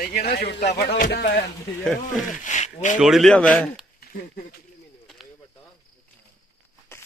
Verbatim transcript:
ਤੋੜੀ ਲਿਆ ਮੈਂ